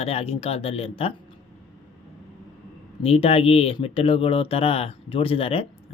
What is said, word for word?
ಆಗಿನ ಕಾಲದಲ್ಲಿ ಅಂತ ನೀಟಾಗಿ ಮೆಟ್ಟಿಲುಗಳು ಥರ ಜೋಡಿಸಿದ್ದಾರೆ.